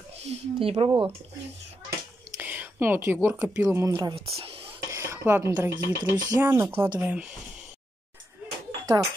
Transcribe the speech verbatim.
Угу. Ты не пробовала? Нет. Ну, вот Егорка пил, ему нравится. Ладно, дорогие друзья, накладываем. Так,